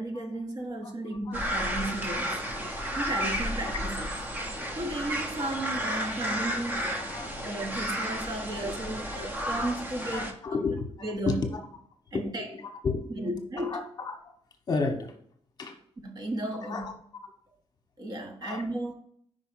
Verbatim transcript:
The gatherings are also linked to traditional events and traditional practices. So during some uh, family uh, festivals or we also comes to get together and take meal, right? Uh, right. In the uh, yeah, and uh,